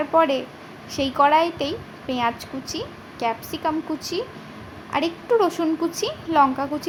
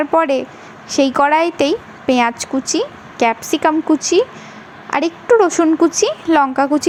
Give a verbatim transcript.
তারপরে সেই কড়াইতেই পেঁয়াজ কুচি, ক্যাপসিকাম কুচি আর একটু রসুন কুচি, লঙ্কা কুচি